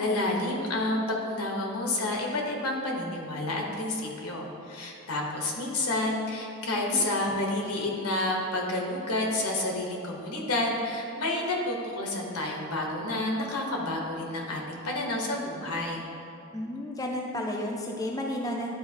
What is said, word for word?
Malalim ang pag-unawa mo sa iba't ibang paniniwala at prinsipyo. Tapos minsan, kahit sa maliliit na paggalugad sa sariling komunidad, may natutuklasan tayong bago na nakakabago rin ng ating pananaw sa buhay. Hmm, ganun pala yun. Sige, malinaw na